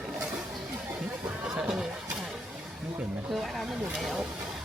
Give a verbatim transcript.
ใช่ใช่ไม่เห็นไหมคือว่าเราไม่อยู่แล้ว